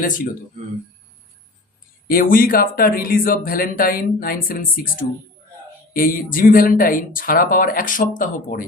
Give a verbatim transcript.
ছিল তো এ week after release of Valentine nine seven six two, এই জিমি ভ্যালেন্টাইন ছাড়া পাওয়ার এক সপ্তাহ পরে